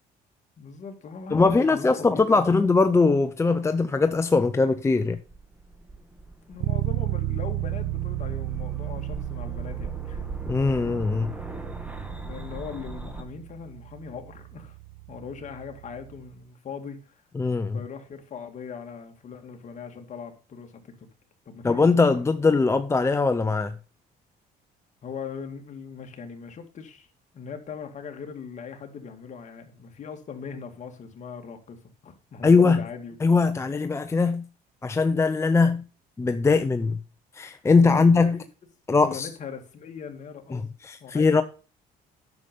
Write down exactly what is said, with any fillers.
بالظبط. طب ما في ناس يا اسطى بتطلع ترند برضه وبتبقى بتقدم حاجات اسوأ من كده بكتير يعني. معظمهم لو بنات بترد عليهم، موضوع شخص مع البنات يعني. امم. اللي هو اللي المحامين فعلا، المحامي عقر ما وراهوش اي حاجه في حياته، فاضي. امم. فيروح يرفع قضيه على فلان الفلانيه عشان طلع ترقص على التيك توك. طب ما طب ترقص. وانت ضد القبض عليها ولا معاه؟ هو ال- مش يعني ما شفتش ان هي بتعمل حاجه غير اللي اي حد بيعمله يعني. ما في اصلا مهنه في مصر اسمها الراقصه ما هو رقص ايوه. عادي. ايوه تعالى لي بقى كده، عشان ده اللي انا متضايق منه. انت اه، في ناس عندك بتلبس رقص. شغلانتها رسميا ان هي رقاصه، هو في عادي.